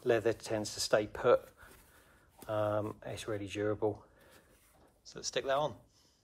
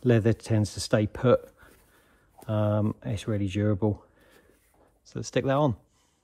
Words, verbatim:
leather tends to stay put. Um, it's really durable. So let's stick that on.